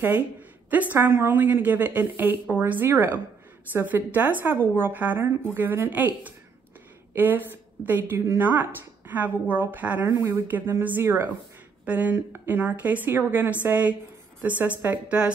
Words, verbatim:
okay? This time we're only gonna give it an eight or a zero. So if it does have a whorl pattern, we'll give it an eight. If they do not have a whorl pattern, we would give them a zero. But in, in our case here, we're gonna say the suspect does